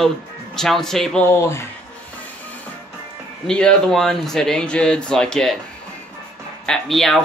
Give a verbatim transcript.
challenge table. And the other one said Angels like it at Meow.